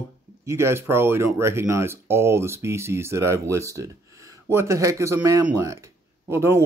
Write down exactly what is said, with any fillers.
you guys probably don't recognize all the species that I've listed. What the heck is a mamlac? Well, don't